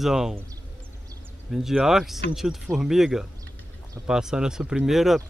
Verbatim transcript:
Vim de Arco, sentido Formiga. Tá passando essa primeira